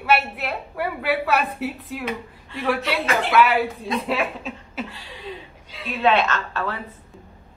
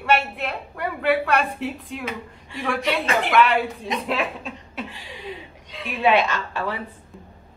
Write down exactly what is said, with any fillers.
My dear, when breakfast hits you, you go change your priorities. You like, I, I want